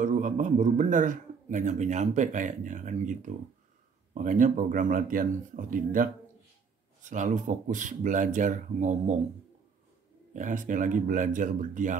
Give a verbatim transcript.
baru apa baru bener, nggak nyampe-nyampe kayaknya kan gitu. Makanya program latihan otodidak selalu fokus belajar ngomong. Ya, sekali lagi belajar berdialog.